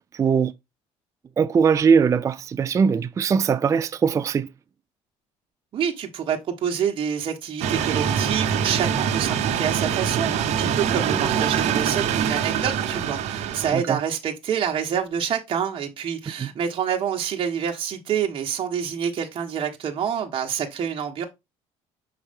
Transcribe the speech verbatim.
pour encourager, heu, la participation, bah, du coup, sans que ça paraisse trop forcé? Oui, tu pourrais proposer des activités collectives où chacun peut s'impliquer à sa façon, un petit peu comme le partage d'une recette ou une anecdote, tu vois. Ça aide à D'accord. respecter la réserve de chacun. Et puis, Mmh. mettre en avant aussi la diversité, mais sans désigner quelqu'un directement, bah, ça crée une ambiance